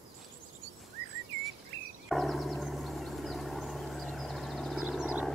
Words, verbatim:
(no speech)